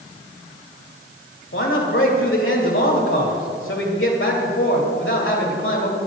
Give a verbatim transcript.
Why not break through the ends of all the cars so we can get back and forth without having to climb up